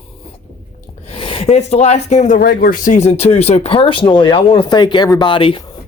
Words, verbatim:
It's the last game of the regular season too, so personally, I want to thank everybody